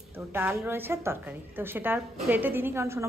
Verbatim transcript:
তো ডাল রয়েছে আর তরকারি, তো সেটা আর প্লেটে দিনই, কারণ শোনো